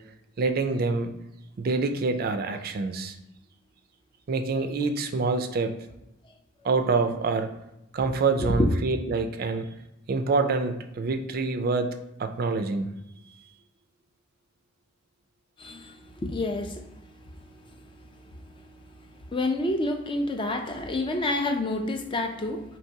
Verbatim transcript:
letting them dedicate our actions, making each small step out of our comfort zone feel like an important victory worth acknowledging. Yes, when we look into that, uh, even I have noticed that too.